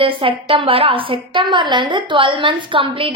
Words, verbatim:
செப்டம்பரா செப்டம்பர்ல இருந்து twelve months complete